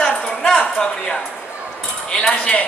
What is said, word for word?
Tornare a Fabriano e la gente